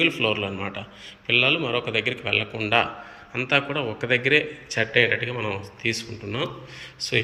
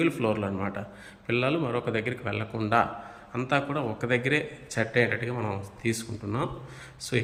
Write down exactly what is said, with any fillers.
Single ఫ్లోర్లో అనమాట. పిల్లలు మరొక దగ్గరికి వెళ్ళకుండా అంతా కూడా ఒక దగ్గరే సెట్ అయ్యేటట్టుగా మనం తీసుకుంటున్నాం. సో